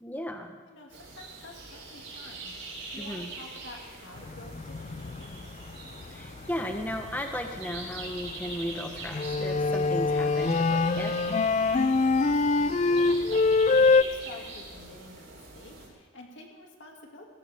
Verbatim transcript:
You know, sometimes hugs get too firm. Do you want to Mhm. talk about how to build trust? Yeah, you know, I'd like to know how you can rebuild trust if something's happened to break it. Well, it usually starts with admitting your mistake and taking responsibility